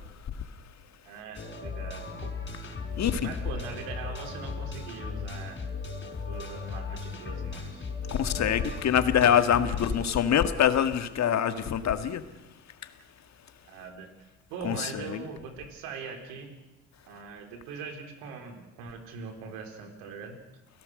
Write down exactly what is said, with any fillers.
Ah, legal. Enfim. Mas, pô, na vida real você não conseguiria usar duas armas de duas mãos. Consegue, porque na vida real as armas de duas mãos são menos pesadas do que as de fantasia. Pô, consegue. Mas eu vou ter que sair aqui. Ah, depois a gente continua conversando, tá ligado?